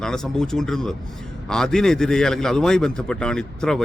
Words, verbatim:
ആണ് സംഭവിച്ചുകൊണ്ടിരുന്നത്. അതിനെതിരെ അല്ലെങ്കിൽ അതുമായി ബന്ധപ്പെട്ടാണ് ഇത്ര